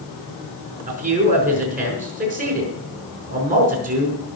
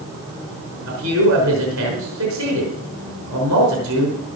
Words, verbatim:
A few of his attempts succeeded. A multitude